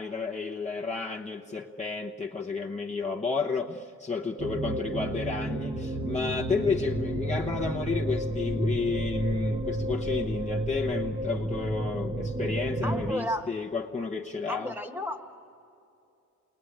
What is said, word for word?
il ragno, il serpente, cose che io aborro, soprattutto per quanto riguarda i ragni. Ma te invece mi garbano da morire questi, questi porcini d'India. Te hai avuto esperienze, ne hai mai Allora, visti? Qualcuno che ce l'ha? allora io